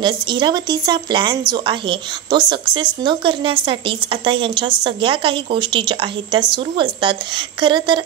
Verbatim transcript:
इरावतीचा plan जो आहे तो सक्सेस न करण्यासाठीच आता यांच्या सगळ्या काही गोष्टी ज्या आहेत त्या सुरू असतात। खरं तर